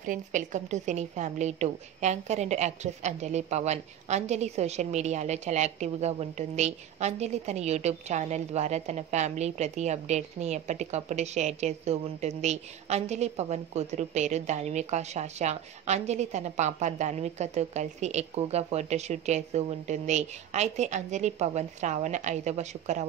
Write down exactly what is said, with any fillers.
Friends, welcome to Cine Family two. Anchor and actress Anjali Pawan. Anjali social మీడియాలో చాలా యాక్టివ్గా ఉంటుంది. అంజలి తన యూట్యూబ్ ఛానల్ ద్వారా తన ఫ్యామిలీ ప్రతి అప్డేట్స్ని ఎప్పటికప్పుడు షేర్ చేస్తూ ఉంటుంది. అంజలి పవన్ కూతురు పేరు ధాన్విక శాషా. అంజలి తన పాప ధాన్వికతో కలిసి ఎక్కువగా ఫోటోషూట్ చేస్తూ ఉంటుంది. అయితే అంజలి పవన్ శ్రావణ ఐదవ శుక్రవారం